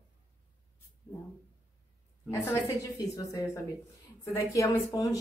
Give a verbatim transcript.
Não. Não Essa sei. vai ser difícil você saber. Essa daqui é uma esponjinha.